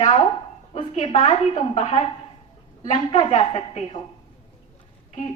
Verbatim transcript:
जाओ, उसके बाद ही तुम बाहर लंका जा सकते हो।